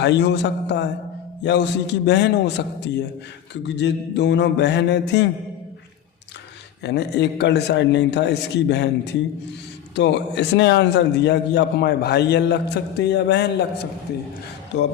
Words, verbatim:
भाई हो सकता है या उसी की बहन हो सकती है, क्योंकि ये दोनों बहनें थीं, यानी एक का डिसाइड नहीं था, इसकी बहन थी। तो इसने आंसर दिया कि आप हमारे भाई लग सकते या बहन लग सकते। तो अब